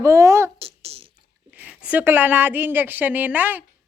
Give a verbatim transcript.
बाबू शुक्ला ना आज इंजेक्शन आहे ना